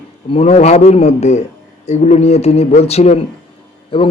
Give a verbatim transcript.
মনোভাবের মধ্যে এগুলো নিয়ে তিনি বলছিলেন এবং